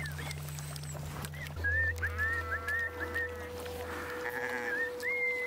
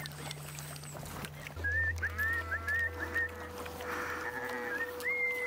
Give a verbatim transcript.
(no speech)